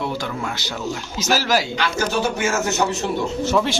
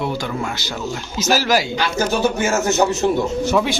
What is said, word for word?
কবুতর মাশাআল্লাহ। ইসমাইল ভাই, বাচ্চা যত পেয়ার আছে সবই সুন্দর, সবই